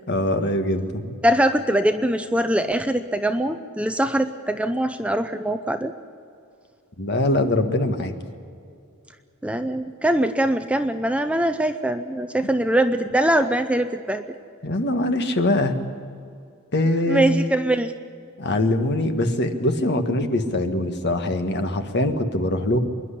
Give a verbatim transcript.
اه قريب جدا. تعرف انا كنت بدب مشوار لاخر التجمع، لصحراء التجمع، عشان اروح الموقع ده. لا لا، ده ربنا معاكي. لا لا لا. كمل كمل كمل، ما انا ما انا شايفه أنا شايفه ان الولاد بتتدلع والبنات هي اللي بتتبهدل. يلا معلش بقى. ماشي إيه. كمل. علموني، بس بصي هما ما كانوش بيستغلوني الصراحة، يعني أنا حرفيا كنت بروح له